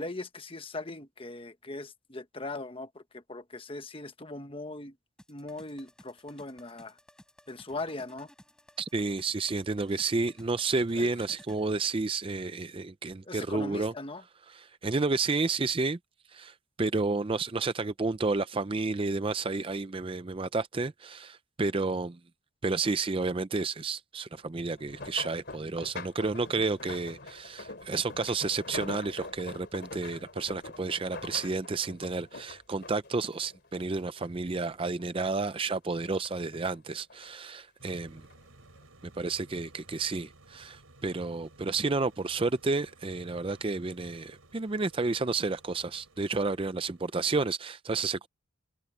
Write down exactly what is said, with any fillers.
ley es que sí es alguien que, que es letrado, ¿no? Porque por lo que sé, sí estuvo muy, muy profundo en la, en su área, ¿no? Sí, sí, sí, entiendo que sí. No sé bien, así como vos decís, eh, en, qué en qué Es rubro. economista, ¿no? Entiendo que sí, sí, sí, pero no, sé- no sé hasta qué punto la familia y demás, ahí, ahí me, me- me mataste, pero, pero sí, sí, obviamente es, es, es una familia que, que ya es poderosa. No creo, no creo que son casos excepcionales los que de repente las personas que pueden llegar a presidentes sin tener contactos o sin venir de una familia adinerada, ya poderosa desde antes. Em, Me parece que, que, que sí. Pero, pero sí, no, no, por suerte, eh, la verdad que viene, viene, viene estabilizándose las cosas. De hecho, ahora abrieron las importaciones. ¿Sabes? Ese